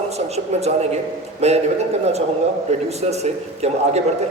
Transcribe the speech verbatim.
संक्षिप्त में जानेंगे। मैं निवेदन करना चाहूँगा प्रोड्यूसर से कि हम आगे बढ़ते हैं।